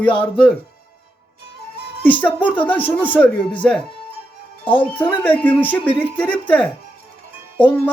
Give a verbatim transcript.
uyardı. İşte burada da şunu söylüyor bize. Altını ve gümüşü biriktirip de onlar